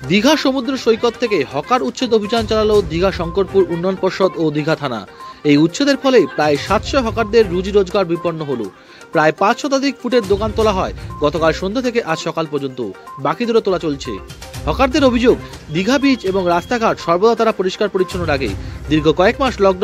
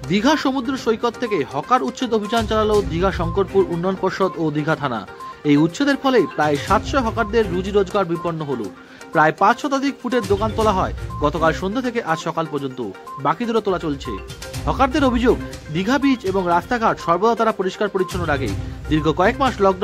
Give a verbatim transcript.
दीघा समुद्र सैकत থেকে हकार उच्छेद अभियान चालालो दीघा शंकरपुर उन्नयन पर्षद और दीघा थाना। এই উচ্ছেদের ফলে প্রায় সাতশো হকারদের রুজি রোজগার বিপন্ন হলো। প্রায় পাঁচ শতাধিক ফুটের দোকান তোলা হয় গতকাল সন্ধ্যা থেকে আজ সকাল পর্যন্ত, বাকিদেরও তোলা চলছে। হকারদের অভিযোগ, দীঘা বিচ এবং রাস্তাঘাট সর্বদা তারা পরিষ্কার পরিচ্ছন্ন রাখে। দীর্ঘ কয়েক মাস লকডাউন